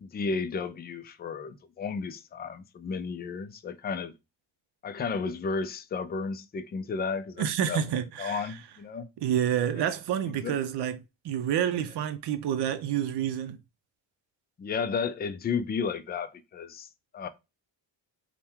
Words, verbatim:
D A W for the longest time, for many years. I kind of I kind of was very stubborn sticking to that because that was on, you know. Yeah, that's funny because like you rarely find people that use reason. Yeah, that it do be like that because uh,